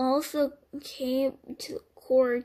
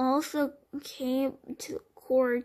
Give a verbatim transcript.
also came to court